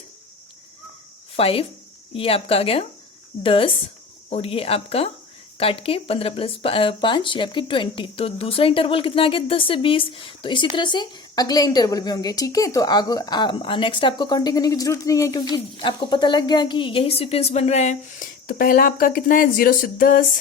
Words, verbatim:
Five, ये आपका आ गया दस, और ये आपका काट के पंद्रह प्लस पाँच ये आपकी ट्वेंटी। तो दूसरा इंटरवल कितना आ गया दस से बीस। तो इसी तरह से अगले इंटरवल भी होंगे, ठीक है। तो आगे नेक्स्ट आपको काउंटिंग करने की जरूरत नहीं है, क्योंकि आपको पता लग गया कि यही सीक्वेंस बन रहा है। तो पहला आपका कितना है जीरो से दस,